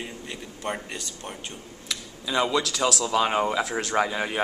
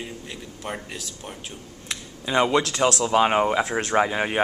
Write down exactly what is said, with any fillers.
be a good part to support you. And uh, what did you tell Silvano after his ride? I know you